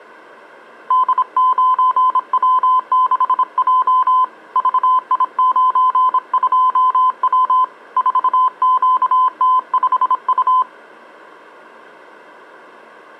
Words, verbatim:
(no speech)